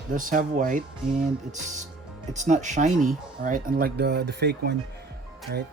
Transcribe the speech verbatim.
does have white, and it's it's not shiny, all right, unlike the the fake one, right?